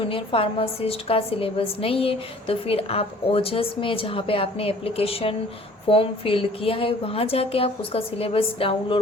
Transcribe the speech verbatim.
junior pharmacist का syllabus नहीं है तो फिर आप ओजस में जहाँ पे आपने एप्लीकेशन फॉर्म फिल किया है वहाँ जाके आप उसका सिलेबस डाउनलोड